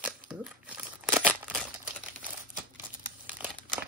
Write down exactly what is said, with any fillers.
Oops.